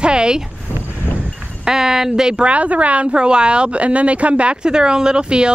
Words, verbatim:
hay, and they browse around for a while, and then they come back to their own little field.